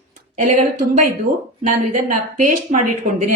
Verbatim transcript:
ಎಲೆಗಳು ತುಂಬಾ ಇದ್ದು ನಾನು ಇದನ್ನ ಪೇಸ್ಟ್ ಮಾಡಿ ಇಟ್ಕೊಂಡಿದ್ದೀನಿ.